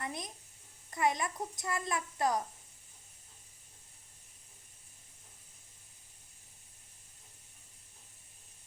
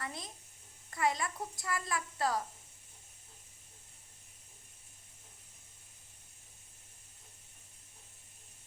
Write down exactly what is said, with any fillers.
आणि खायला खूप छान लागतं.